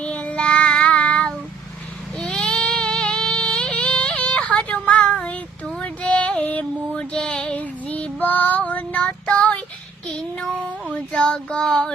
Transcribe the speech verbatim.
জগত